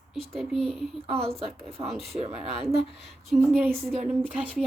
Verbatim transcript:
İşte bir altı dakika falan düşüyorum herhalde. Çünkü gereksiz gördüğüm birkaç bir